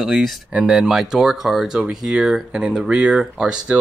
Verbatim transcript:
at least. And then my door cards over here and in the rear are still